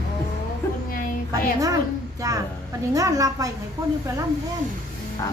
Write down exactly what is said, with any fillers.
โอ้คนไงปฏิงานจ้าปฏิงานรับไปให้คนอยู่ไปร่ำแท่น